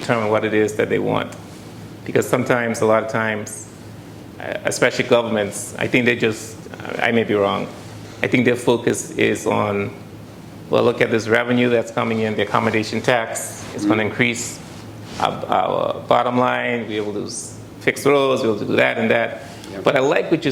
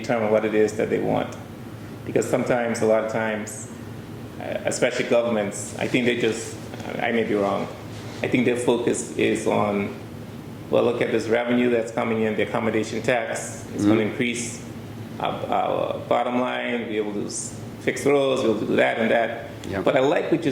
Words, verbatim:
determine what it is that they want. Because sometimes, a lot of times, especially governments, I think they just, I may be wrong, I think their focus is on, well, look at this revenue that's coming in, the accommodation tax is mm-hmm. going to increase our, our bottom line, we're able to fix roads, we're able to do that and that. Yep. But I like what you